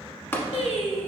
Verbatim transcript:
(no speech)